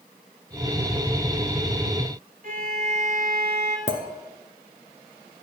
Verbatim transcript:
(no speech)